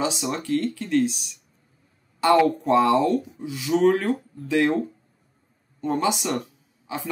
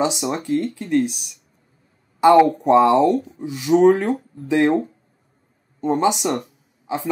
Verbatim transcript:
oração aqui que diz: ao qual Júlio deu uma maçã.